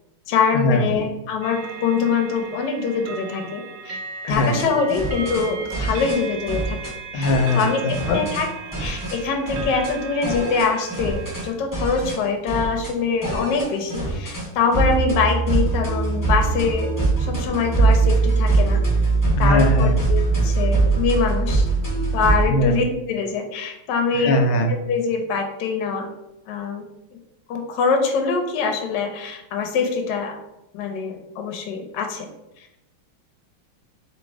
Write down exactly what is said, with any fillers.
যার হ্যাঁ, মানে হ্যাঁ। আমার বন্ধু-বান্ধব অনেক দূরে, দূরে থাকে। ঢাকা হ্যাঁ, হ্যাঁ। শহরে কিন্তু ভালোই দূরে, দূরে থাকে। হ্যাঁ, তো হ্যাঁ, আমি আচ্ছা। আ যেখানে থাকি এখান থেকে এত দূরে যেতে আসতে যত খরচ হয় এটা আসলে অনেক বেশি। তাও আবার আমি বাইক নিই কারণ বাসে সবসময় তো আর সেফটি থাকে না। তার হ্যাঁ, উপর হ্যাঁ। দিয়ে হচ্ছে মেয়ে মানুষ। তো আর একটু হ্যাঁ। রিস্ক বেড়ে যায়। তো আমি হ্যাঁ, হ্যাঁ। মনে করি যে বাইকটাই নেওয়া। আ ক খরচ হলেও কি আসলে আমার সেফটিটা মানে অবশ্যই আছে।